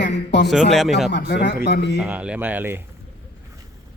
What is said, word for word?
เสริมแหลมอีกครับเสริมทวิตอ่าแหลมไม้อะไร